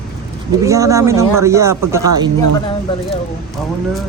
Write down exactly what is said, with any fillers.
Bibigyan ka namin ng barya pagkakain mo. Bibigyan ka namin barya, oo. Ako na.